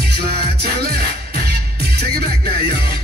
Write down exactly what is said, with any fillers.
Slide to the left. Take it back now, y'all.